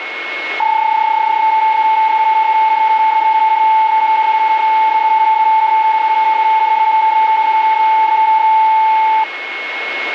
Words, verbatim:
(no speech)